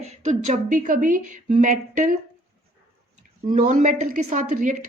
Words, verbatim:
तो जब भी कभी मेटल नॉन मेटल के साथ रिएक्ट